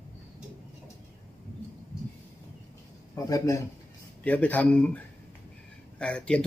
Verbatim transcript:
รอแป๊บหนึ่งเดี๋ยวไปทำเอ่อเตรียม